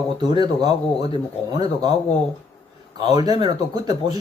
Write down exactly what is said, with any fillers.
가고 들에도 가고 어디 뭐 공원에도 가고 가을 되면 또 그때 보실